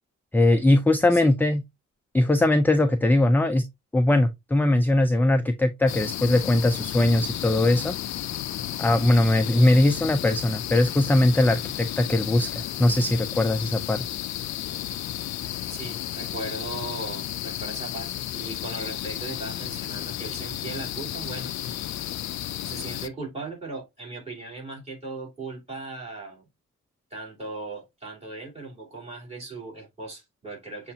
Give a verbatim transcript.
Eh, y Sí. justamente, y justamente es lo que te digo, ¿no? Es, o bueno, tú me mencionas de una arquitecta que después le cuenta sus sueños y todo eso. Ah, bueno, me, me dijiste una persona, pero es justamente la arquitecta que él busca. No sé si recuerdas esa parte. Sí, recuerdo, recuerdo esa parte. Y con los respecto que estabas mencionando que él sentía la culpa, bueno, se siente culpable, pero en mi opinión es más que todo culpa tanto, tanto de él, pero un poco más de su esposo. Porque creo que